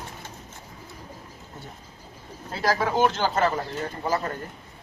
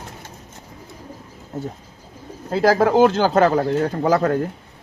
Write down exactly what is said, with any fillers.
এই যে এইটা একবার অরিজিনাল খরা গলা এই যে গলা করে যে